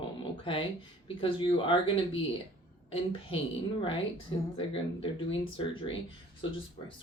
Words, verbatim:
home, okay? Because you are going to be in pain, right? Mm-hmm. They're going they're doing surgery. So just